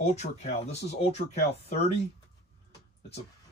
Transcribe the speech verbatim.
Ultra Cal. This is Ultra Cal thirty. It's a